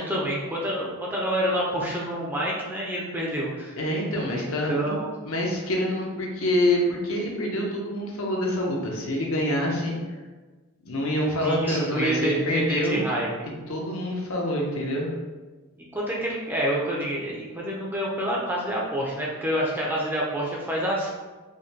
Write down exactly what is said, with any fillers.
também. Enquanto a, enquanto a galera não apostando no Mike, né? Ele perdeu. É, então, mas tá. Então, Mas querendo ou não, porque, porque ele perdeu, todo mundo falou dessa luta. Se ele ganhasse, não iam falar isso, tanto, não ia mas ele ter esse perdeu hype. e todo mundo falou, entendeu? Enquanto é que ele, é, é o que eu digo, enquanto ele não ganhou pela casa de aposta, né? Porque eu acho que a casa de aposta faz assim.